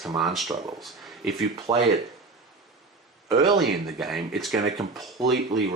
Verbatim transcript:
command struggles. If you play it early in the game, it's going to completely